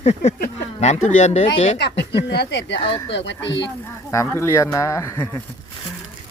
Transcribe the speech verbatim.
น้ำทุเรียนเด้เจ๊กลับไปกินเนื้อเสร็จเดี๋ยวเอาเปลือกมาตีน้ำทุเรียนนะ